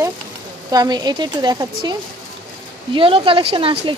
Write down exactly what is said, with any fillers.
তো আমি এটা একটু দেখাচ্ছি। ইয়েলো কালেকশন আসলে